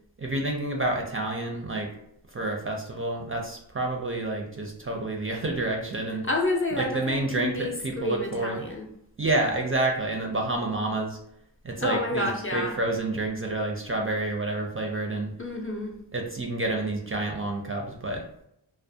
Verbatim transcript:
If you're thinking about Italian, like for a festival, that's probably like just totally the other direction. And I was gonna say like the main drink that people look for. Yeah, exactly. And then Bahama Mamas, it's like oh gosh, these yeah. big frozen drinks that are like strawberry or whatever flavored, and mm-hmm. it's you can get them in these giant long cups, but